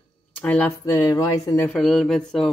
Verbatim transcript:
I left the rice in there for a little bit, so